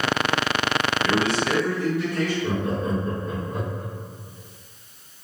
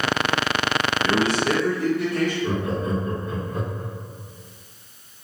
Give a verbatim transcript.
There was every indication.